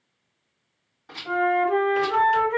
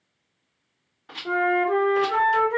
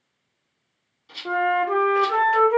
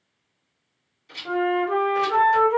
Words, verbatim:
(no speech)